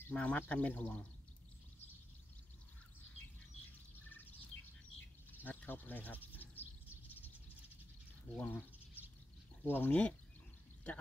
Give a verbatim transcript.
มามัดทำเป็นห่วงมัดเข้าไปเลยครับห่วงห่วงนี้